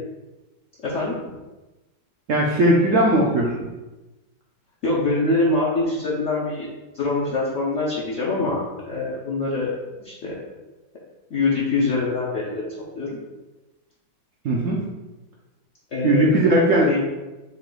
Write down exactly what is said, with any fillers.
Efendim? Yani sevgiden mi okuyorsun? Yok, verileri Mardin üzerinden bir drone platformundan çekeceğim ama e, bunları işte U D P üzerinden verileri topluyorum. Hı hı. E, U D P derken